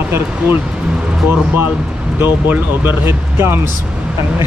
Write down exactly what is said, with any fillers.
water cooled four valve double overhead cams.